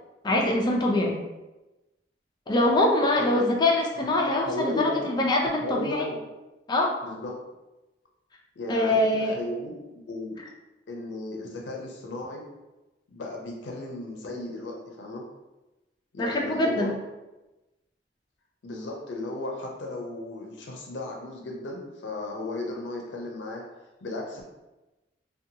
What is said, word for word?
عايز انسان طبيعي. لو هما لو الذكاء الاصطناعي هيوصل هو لدرجة البني ادم هقول لك الطبيعي. اه. بالظبط. يعني آه، تخيلي ان إن الذكاء الاصطناعي بقى بيتكلم زي دلوقتي، فاهمة؟ يعني اللي بحبه هو جدا. بالظبط، اللي هو حتى لو الشخص ده عجوز جدا فهو يقدر ان هو يتكلم معاه. بالعكس،